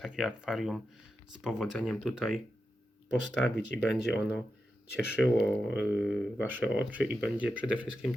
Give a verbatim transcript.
takie akwarium z powodzeniem tutaj postawić i będzie ono cieszyło Wasze oczy i będzie przede wszystkim